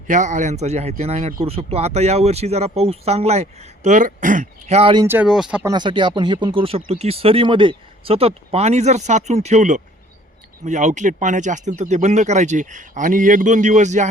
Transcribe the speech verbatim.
ह्या अळ्यांचा जे आहे ते नायनाट करू शकतो. आता यावर्षी जरा पाऊस चांगला आहे तर ह्या अळींच्या व्यवस्थापनासाठी आपण हे पण करू शकतो की सरीमध्ये सतत पाणी जर साचून ठेवलं, म्हणजे आउटलेट पाण्याचे असतील तर ते बंद करायचे आणि एक दोन दिवस जे आहे